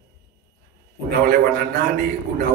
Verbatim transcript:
Unaolewa na nani? Una